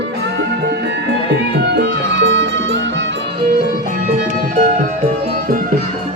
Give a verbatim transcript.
(no speech)